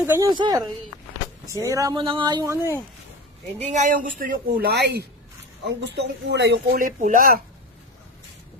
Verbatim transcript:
Ganyan, sir. Sinira mo na nga yung ano eh. eh hindi nga yung gusto yung kulay. Ang gusto kong kulay, yung kulay pula.